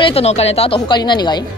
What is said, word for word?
チョコレートのお金とあと他に何がいい？